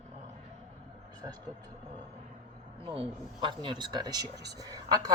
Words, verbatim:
საერთოდ ну პარტნიორის გარეშე არის. აქ